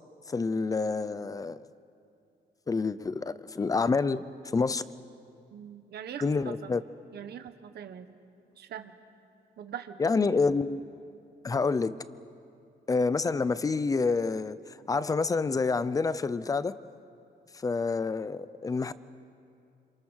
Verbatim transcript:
في ال في ال في الأعمال في مصر. مم. يعني ايه دي من خصلتين؟ الأسباب. يعني ايه خصلتين يا زين؟ مش فاهمة، وضح لي. يعني ال- هقول لك، آه، مثلا لما في آه، عارفة مثلا زي عندنا في البتاع ده، في المح...